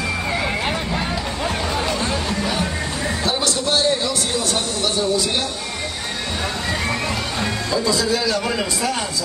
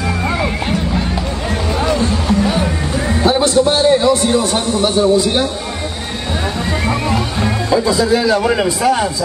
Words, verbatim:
Dale pues, compadre, ¿no? Seguimos avanzando con más de la música. Hoy por ser día del amor y la amistad.